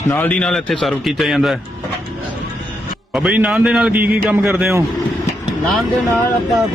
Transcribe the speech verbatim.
ਨਾਲ ਦੀ ਨਾਲ ਇੱਥੇ ਸਰਵ ਕੀਤਾ ਜਾਂਦਾ। ਬਾਬਾ ਜੀ ਨਾਨ ਦੇ ਨਾਲ ਕੀ ਕੀ ਕੰਮ ਕਰਦੇ ਹੋ? ਨਾਨ ਦੇ ਨਾਲ ਆਪਾਂ